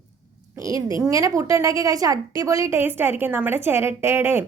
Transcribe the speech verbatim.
ഇങ്ങനെ പുട്ടുണ്ടാക്കി കഴിച്ചാൽ അടിപൊളി ടേസ്റ്റ് ആയിരിക്കും. നമ്മുടെ ചിരട്ടയുടെയും